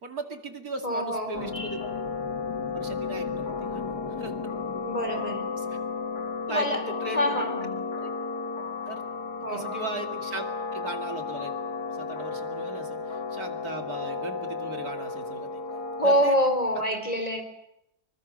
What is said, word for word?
पण मग ते किती दिवस हो, माणूस हो, प्लेलिस्टमध्ये हो. वर्षांनी नाही ऐकणार ना ते गाणं. बरोबर. काय मला ते हां, ट्रेंड हां. तर कसं किंवा हो. एक शांत एक गाणं आलं होतं बघा, एक सात आठ वर्षापूर्वी आलं असेल, शांताबाई, गणपतीत वगैरे गाणं असायचं बघा ते. हो, तर ते हो, हो. ऐकलेलं आहे.